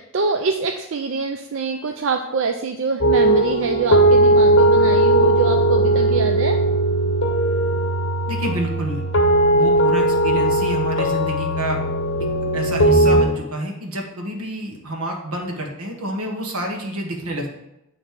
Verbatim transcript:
तो इस एक्सपीरियंस ने कुछ आपको ऐसी जो मेमोरी है जो आपके दिमाग में बनाई हो, जो आपको अभी तक याद है? देखिए, बिल्कुल, वो पूरा एक्सपीरियंस ही हमारे ज़िंदगी का एक ऐसा हिस्सा बन चुका है कि जब कभी भी हम आँख बंद करते हैं, तो हमें वो सारी चीज़ें दिखने लगती हैं।